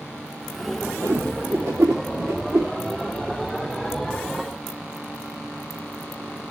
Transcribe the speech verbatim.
(no speech)